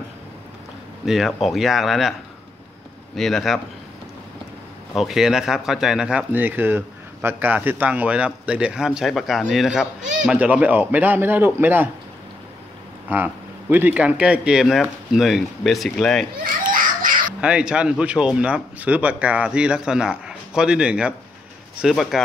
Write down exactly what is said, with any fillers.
นี่ครับออกยากแล้วเนี่ยนี่นะครับโอเคนะครับเข้าใจนะครับนี่คือปากกาที่ตั้งไว้นะครับเด็กๆห้ามใช้ปากกานี้นะครับมันจะลบไม่ออกไม่ได้ไม่ได้ลูกไม่ได้อ่าวิธีการแก้เกมนะครับหนึ่งเบสิกแรกให้ท่านผู้ชมนะครับซื้อปากกาที่ลักษณะข้อที่หนึ่งครับซื้อปากกา